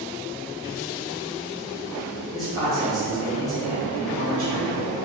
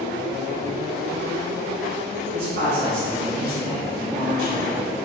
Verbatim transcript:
This process is very aesthetic and overturned.